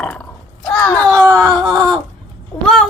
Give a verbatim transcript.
No! Wow!